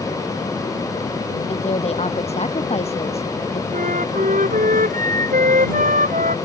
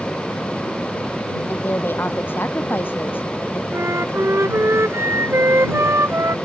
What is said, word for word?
Will they offer sacrifices?